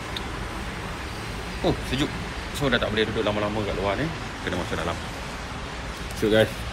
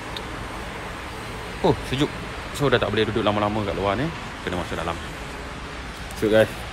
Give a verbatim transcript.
Oh, sejuk. So dah tak boleh duduk lama-lama kat luar ni. Kena masuk dalam. So guys,